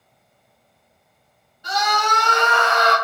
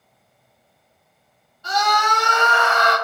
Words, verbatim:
(no speech)